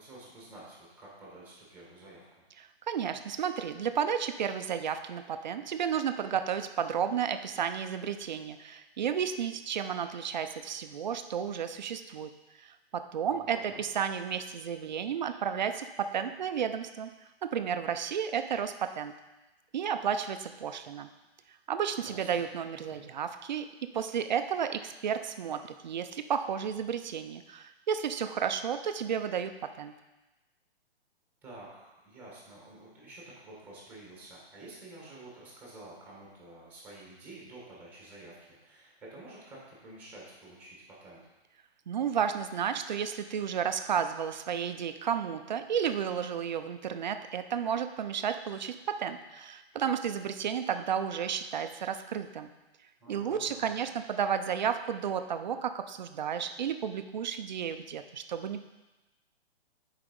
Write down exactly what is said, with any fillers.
Хотелось бы знать, вот как подать эту первую заявку. Конечно, смотри, для подачи первой заявки на патент тебе нужно подготовить подробное описание изобретения и объяснить, чем оно отличается от всего, что уже существует. Потом это Ага, описание вместе с заявлением отправляется в патентное ведомство. Например, в России это Роспатент. И оплачивается пошлина. Обычно тебе ясно. дают номер заявки, и после этого эксперт смотрит, есть ли похожие изобретения. Если все хорошо, то тебе выдают патент. Так, ясно. Вот еще такой вопрос появился. А если я уже вот рассказал кому-то о своей идее до подачи заявки, это может как-то помешать получить патент? Ну, важно знать, что если ты уже рассказывал о своей идее кому-то или выложил ее в интернет, это может помешать получить патент, потому что изобретение тогда уже считается раскрытым. И лучше, Ага, конечно, подавать заявку до того, как обсуждаешь или публикуешь идею где-то, чтобы не